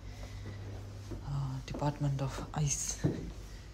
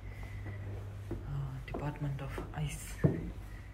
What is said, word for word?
Department of Ice.